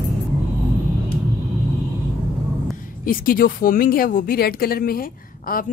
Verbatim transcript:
इसकी जो फोमिंग है वो भी रेड कलर में है। आपने